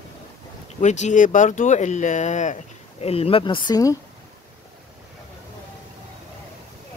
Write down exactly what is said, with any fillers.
ودي برضو المبنى الصيني